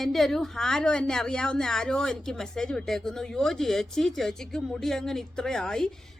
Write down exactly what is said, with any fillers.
എൻ്റെ ഒരു ആരോ എന്നെ അറിയാവുന്ന ആരോ എനിക്ക് മെസ്സേജ് വിട്ടേക്കുന്നു, യോ ചേച്ചി ചേച്ചിക്ക് മുടി അങ്ങനെ ഇത്രയായി,